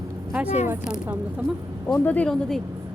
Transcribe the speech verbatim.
Her şey var çantamda, tamam. Onda değil, onda değil.